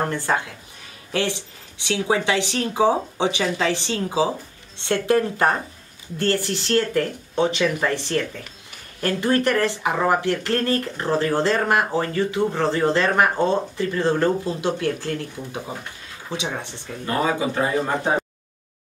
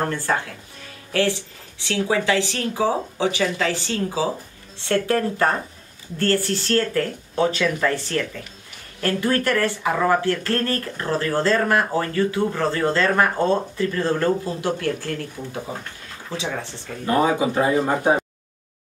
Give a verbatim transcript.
Un mensaje. Es cincuenta y cinco, ochenta y cinco, setenta, diecisiete, ochenta y siete. En Twitter es arroba pierclinic, Rodrigo Derma, o en YouTube Rodrigo Derma o w w w punto pierclinic punto com. Muchas gracias, querida. No, al contrario, Marta.